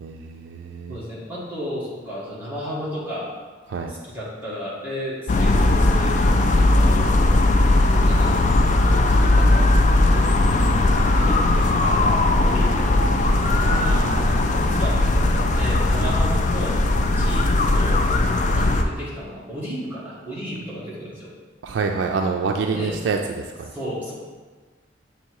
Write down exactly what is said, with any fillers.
そうですね。あと、そっか、じゃ、生ハムとかはい。好きだったら、え、次そうですね。なんか、なんか、メインとしては、お肉ですね。あの、実はですね、え、生ハムとチーズと、あと出てきたのはオリーブかな、オリーブとか出てくるんですよ。はいはい、あの、輪切りにしで、たやつですかね。そう、そ